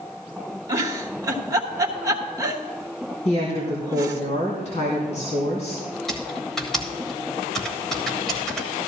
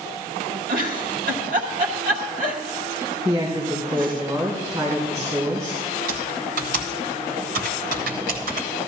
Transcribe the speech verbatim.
The end of the third row, tight up the soles.